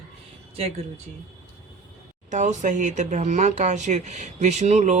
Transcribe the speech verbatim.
जय गुरु जी। ताऊ सहित ब्रह्मा का विष्णु लोक